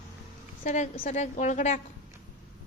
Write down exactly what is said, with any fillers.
ಸರಿಯಾಗಿ ಸರಿಯಾಗಿ ಒಳಗಡೆ ಹಾಕು.